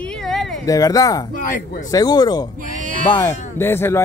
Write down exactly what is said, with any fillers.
Sí, dele. ¿De verdad? Ay, ¿seguro? Sí. Vaya, déselo a